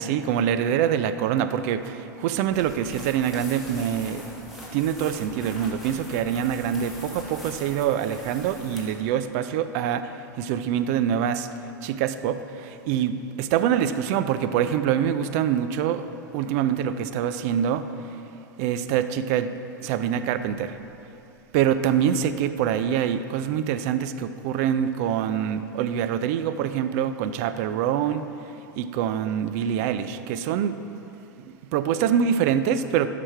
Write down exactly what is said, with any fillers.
Sí, como la heredera de la corona, porque justamente lo que decía Ariana Grande me tiene todo el sentido del mundo. Pienso que Ariana Grande poco a poco se ha ido alejando y le dio espacio al surgimiento de nuevas chicas pop. Y está buena la discusión porque, por ejemplo, a mí me gusta mucho últimamente lo que estaba haciendo esta chica Sabrina Carpenter. Pero también sé que por ahí hay cosas muy interesantes que ocurren con Olivia Rodrigo, por ejemplo, con Chaperone y con Billie Eilish, que son propuestas muy diferentes, pero